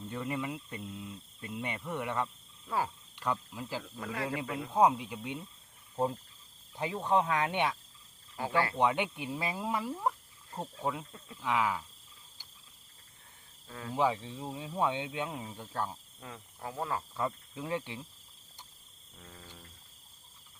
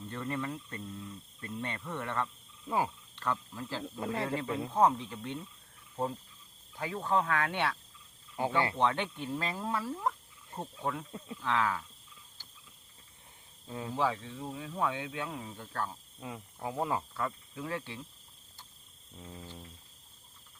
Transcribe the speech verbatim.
เดี๋ยวนี้มันเป็นเป็นแม่เพ้อแล้วครับเนาะครับมันจะเดี๋ยวนี้เป็นพร้อมที่จะบินผมพายุเข้าหาเนี่ยต้องกว่าได้กินแมงมันมักทุกคนอ่าผมว่าจะดูในหัวในเบี้ยงกระจังเอาหมดเนาะครับจึงได้กิน